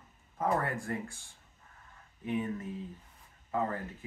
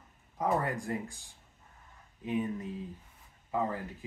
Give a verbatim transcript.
Powerhead zincs in the power indicator